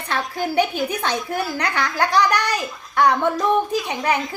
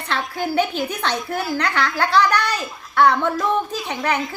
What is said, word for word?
ชับขึ้นได้ผิวที่ใสขึ้นนะคะแล้วก็ได้มดลูกที่แข็งแรงขึ้น